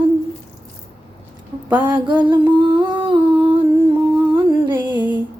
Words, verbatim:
পাগল মন মন রে